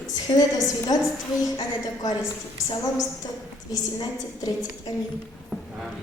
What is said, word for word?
Схили до свідоцтв твоїх, а не до користі. Псалом сто вісімнадцять тридцять. Амінь.